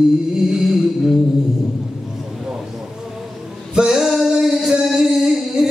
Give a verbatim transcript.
فيا